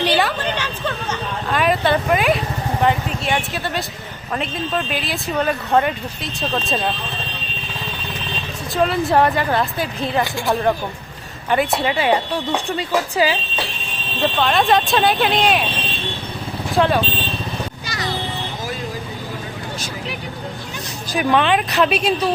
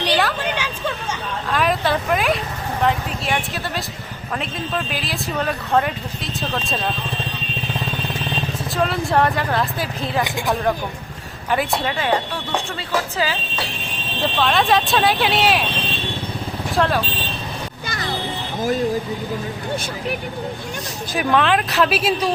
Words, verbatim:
নিলাম আর তারপরে বাড়িতে গিয়ে আজকে তো বেশ অনেকদিন পর বেরিয়েছি বলে ঘরে ঢুকতে ইচ্ছে করছে না। চলুন যাওয়া যাক, রাস্তায় ভিড় আছে ভালো রকম। আর এই ছেলেটা এত দুষ্টুমি করছে যে পারা যাচ্ছে না এখানে। চলো, সে মার খাবি কিন্তু।